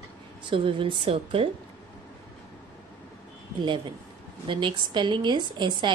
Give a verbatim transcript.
So we will circle eleven. The next spelling is S I